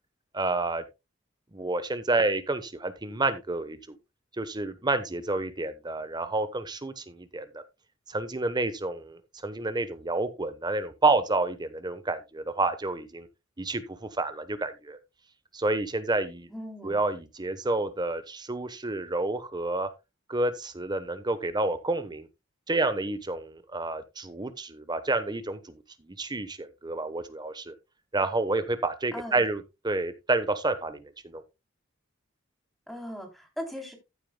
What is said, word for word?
呃，我现在更喜欢听慢歌为主，就是慢节奏一点的，然后更抒情一点的。曾经的那种曾经的那种摇滚啊，那种暴躁一点的那种感觉的话，就已经一去不复返了，就感觉。所以现在以主嗯。要以节奏的舒适、柔和，歌词的能够给到我共鸣，这样的一种呃主旨吧，这样的一种主题去选歌吧，我主要是。然后我也会把这个带啊。入对，带入到算法里面去弄。嗯，那其实